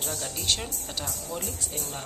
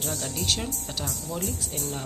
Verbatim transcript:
drug addiction, at alcoholics, and uh,